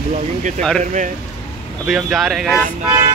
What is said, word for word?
Blogging के चक्कर में अभी हम जा रहे हैं गाइस।